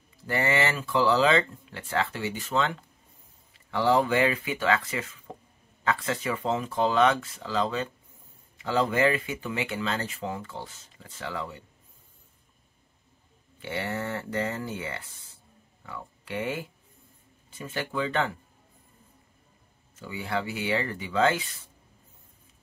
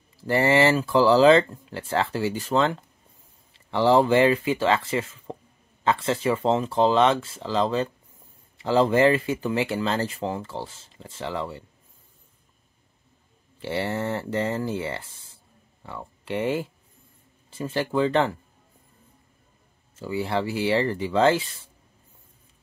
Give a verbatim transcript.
Then call alert. Let's activate this one. Allow Verify to access access your phone call logs. Allow it. Allow Verify to make and manage phone calls. Let's allow it. Okay, then yes. Okay. Seems like we're done. So we have here the device.